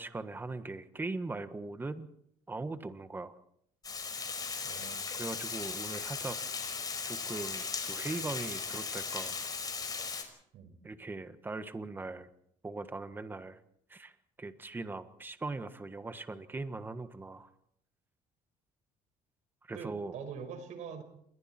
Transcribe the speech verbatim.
시간에 하는 게 게임 말고는 아무것도 없는 거야. 어, 그래가지고 오늘 살짝 조금 그 회의감이 들었달까. 이렇게 날 좋은 날 뭔가 나는 맨날 이렇게 집이나 피시방에 가서 여가 시간에 게임만 하는구나. 그래, 그래서 나도 여가 시간